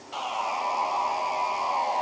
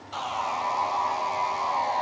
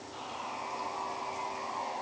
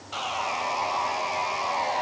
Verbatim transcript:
(no speech)